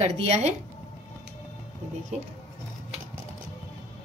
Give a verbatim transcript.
कर दिया है, ये देखिए।